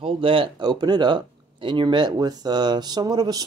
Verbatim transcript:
Hold that, open it up, and you're met with uh, somewhat of a